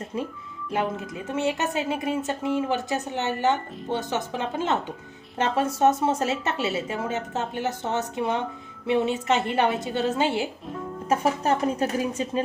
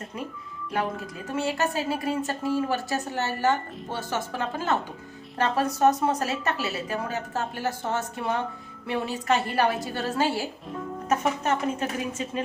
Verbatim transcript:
चटणी लावून घेतली. तुम्ही एका साईडने ग्रीन चटणी, वरच्या साईडला सॉस पण आपण लावतो. तर आपण सॉस मसाले टाकलेले आहे, त्यामुळे आता आपल्याला सॉस किंवा मेयोनीज काही लावायची गरज नाही आहे. आता फक्त आपण इथं ग्रीन चटणी